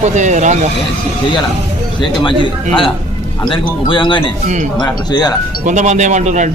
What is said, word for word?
చేయాలా చేస్తే మంచిది అందరికి ఉపయోగంగానే మరి అట్లా చేయాలా. కొంతమంది ఏమంటున్నారు